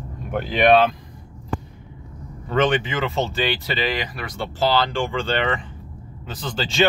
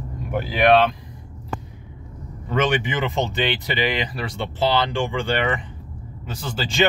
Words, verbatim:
But yeah, really beautiful day today. There's the pond over there. This is the gym.